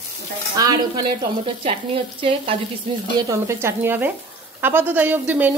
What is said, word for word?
আর ওখানে টমেটোর চাটনি হচ্ছে, কাজু কিশমিশ দিয়ে টমেটোর চাটনি হবে। আপাতত এই অবধি মেনু